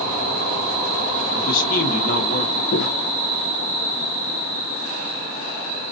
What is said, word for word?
The scheme did not work.